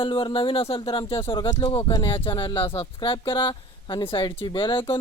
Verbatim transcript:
चॅनलवर नवीन असाल तर आमच्या स्वर्गातलं कोकण या चॅनलला सबस्क्राईब करा आणि साईडची बेल आयकॉन